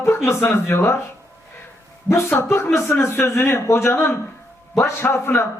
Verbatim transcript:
sapık mısınız diyorlar. Bu sapık mısınız sözünü hocanın baş harfine